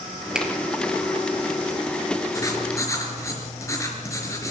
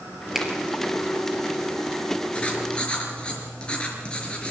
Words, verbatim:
(no speech)